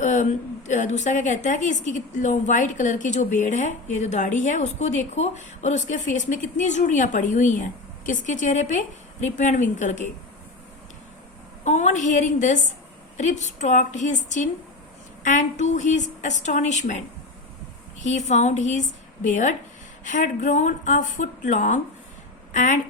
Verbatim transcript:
दूसरा क्या कहता है कि इसकी व्हाइट कलर की जो बेड़ है, ये जो दाढ़ी है, उसको देखो और उसके फेस में कितनी झुर्रियां पड़ी हुई हैं। किसके चेहरे पे? रिप एंड विंकल के। On hearing this rib stroked his chin and to his astonishment he found his beard had grown a foot long and